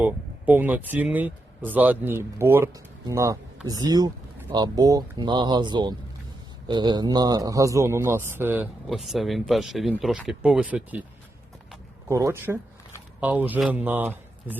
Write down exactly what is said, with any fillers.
повноцінний задній борт на зіл або на газон. На газон у нас ось це він перший, він трошки по висоті коротше, а вже на